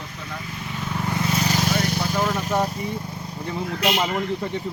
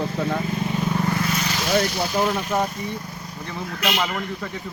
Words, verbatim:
असताना एक वातावरण असा की म्हणजे मुद्दा मालवणी दिवसाच्या